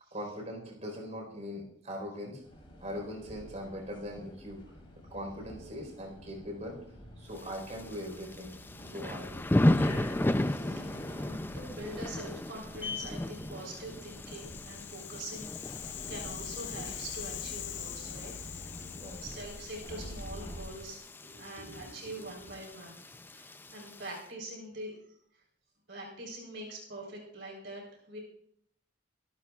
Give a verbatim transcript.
Confidence does not mean arrogance. Arrogance says I'm better than you. But confidence says I'm capable, so I can do everything. So To build a self-confidence, I think positive thinking and focusing can also helps to achieve goals, right? Set, set to small goals and achieve one by one. And practicing the practicing makes perfect like that. We